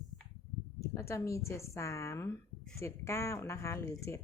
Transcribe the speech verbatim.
ก็จะมีเจ็ดสาม เจ็ดเก้านะคะหรือเจ็ด